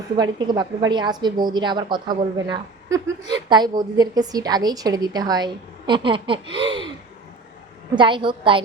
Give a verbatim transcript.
বাপের বাড়ি থেকে বাপের বাড়ি আসবে, বৌদিরা আবার কথা বলবে না, তাই বৌদিদেরকে সিট আগেই ছেড়ে দিতে হয়। যাই হোক, তাই